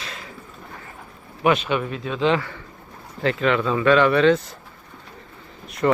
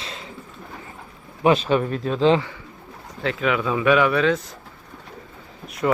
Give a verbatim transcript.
Başka bir videoda tekrardan beraberiz. Şu